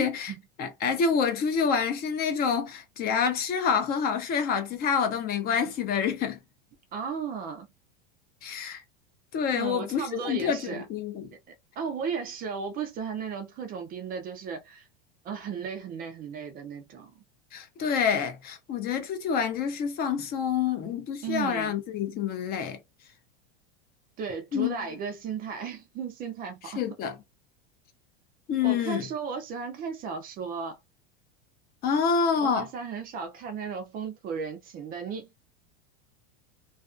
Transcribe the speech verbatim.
而而且我出去玩是那种只要吃好、喝好、睡好，其他我都没关系的人。啊，对，嗯，我不是我差不多很特种也是。兵的。啊，我也是，我不喜欢那种特种兵的，就是呃很累很累很累的那种。对，我觉得出去玩就是放松，你不需要让嗯，自己这么累。对，主打一嗯，个心态，心态好。是的。我看嗯，书，我喜欢看小说，我好哦。像很少看那种风土人情的。你